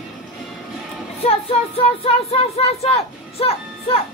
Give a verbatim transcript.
Shot, shot, shot, shot, shot, shot, shot, shot, shot.